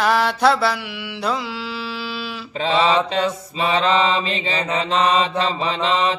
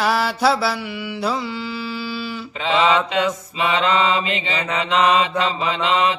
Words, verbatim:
नाथ बन्धुम् प्रातः स्मरामि गणनाथ मनाथ